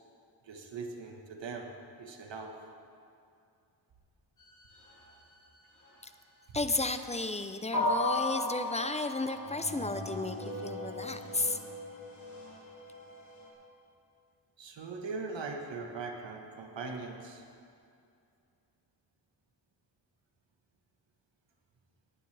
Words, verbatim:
Just listening to them is enough. Exactly. Their voice, their vibe, and their personality make you feel relaxed. So they're like your background companions.